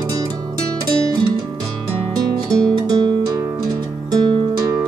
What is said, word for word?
(no speech)